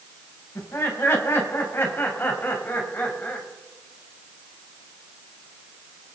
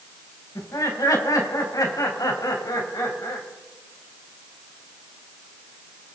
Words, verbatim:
(no speech)